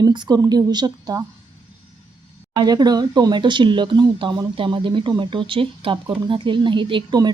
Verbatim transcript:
Mix करून घेऊ शकता. माझ्याकडं टोमॅटो शिल्लक नव्हता म्हणून त्यामध्ये मी टोमॅटोचे काप करून घातलेले नाहीत. एक टोमॅटो